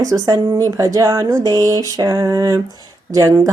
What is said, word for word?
सुसन्निभजानुदेश जंगा